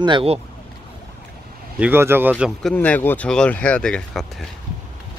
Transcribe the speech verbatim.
끝내고 이거 저거 좀 끝내고 저걸 해야 될 것 같아.